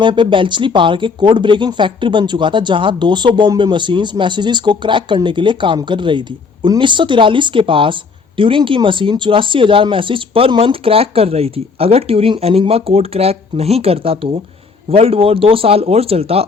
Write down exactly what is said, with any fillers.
समय पे बेल्चली पार्क एक कोड ब्रेकिंग फैक्ट्री बन चुका था जहां दो सौ बॉम्बे मशीन्स मैसेजेस को क्रैक करने के लिए काम कर रही थी। उन्नीस सौ तिरालीस के पास ट्यूरिंग की मशीन चौरासी हजार मैसेज पर मंथ क्रैक कर रही थी। अगर ट्यूरिंग एनिग्मा कोड क्रैक नहीं करता तो वर्ल्ड वॉर दो साल और चलता